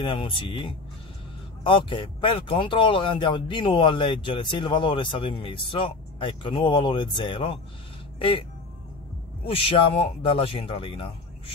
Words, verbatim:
Vediamo sì. Ok, per controllo andiamo di nuovo a leggere se il valore è stato immesso. Ecco, nuovo valore zero, e usciamo dalla centralina.